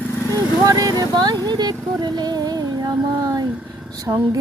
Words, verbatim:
ঘরের বাহিরে করলে আমায় সঙ্গে